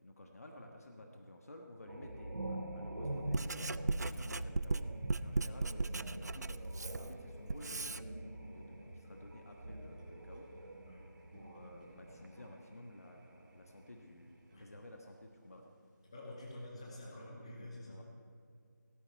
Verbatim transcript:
Et donc en général, quand la personne va tomber en sol, on va lui mettre des, malheureusement des... En général, on c'est son rôle qui sera donné après le K O pour euh, maximiser un maximum la, la santé du... préserver la santé du combattant. Voilà, pour tuer ton adversaire, c'est ça.